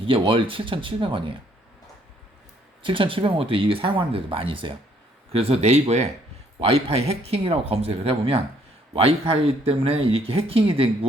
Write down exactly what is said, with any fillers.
이게 월 칠천칠백 원이에요. 칠천칠백 원도 이게 사용하는 데도 많이 있어요. 그래서 네이버에 와이파이 해킹이라고 검색을 해보면 와이파이 때문에 이렇게 해킹이 되고